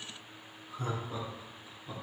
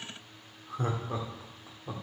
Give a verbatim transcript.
(no speech)